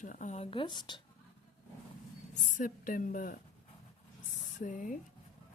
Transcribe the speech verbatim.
August, September. Say